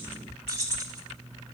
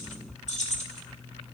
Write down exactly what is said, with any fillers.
(no speech)